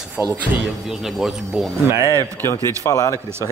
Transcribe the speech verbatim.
Você falou que ia ver os negócios de bom, né? É, porque eu não queria te falar, né? Eu queria só